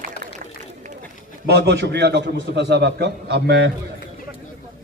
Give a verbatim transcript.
बहुत बहुत शुक्रिया डॉक्टर मुस्तफा साहब आपका। अब मैं